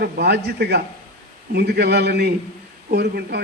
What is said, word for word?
బాధ్యతగా ముందుకెళ్ళాలని కోరుకుంటాం.